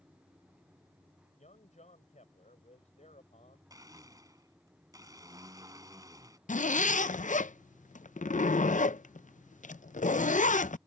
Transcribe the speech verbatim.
Young John Kepler was thereupon